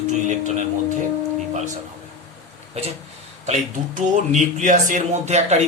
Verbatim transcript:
দুটো ইলেকট্রনের মধ্যে রিপালশন হবে। বুঝেছেন? তাহলে এই দুটো নিউক্লিয়াসের মধ্যে একটা